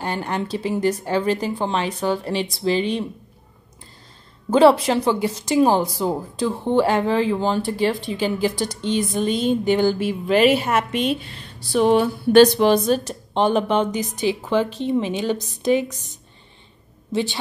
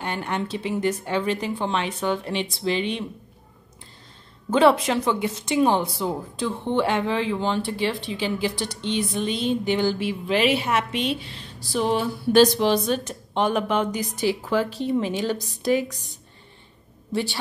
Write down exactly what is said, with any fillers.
and I'm keeping this everything for myself, and it's very good option for gifting also. To whoever you want to gift, you can gift it easily. They will be very happy. So this was it all about these Stay Quirky mini lipsticks, which